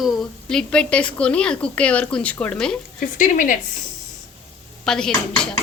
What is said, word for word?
Lid పెట్టేసుకొని అది cook అయ్యే వరకు ఉంచుకోవడమే. ఫిఫ్టీన్ మినిట్స్ పదిహేను నిమిషాలు